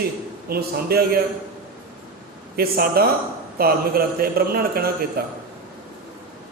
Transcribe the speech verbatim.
ਉਹਨੂੰ ਸਾਂਭਿਆ ਗਿਆ। ਇਹ ਸਾਡਾ ਧਾਰਮਿਕ ਗ੍ਰੰਥ ਹੈ। ਬ੍ਰਹਮਣਾਂ ਨੇ ਕਹਿਣਾ ਕੀਤਾ